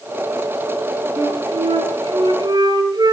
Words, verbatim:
(no speech)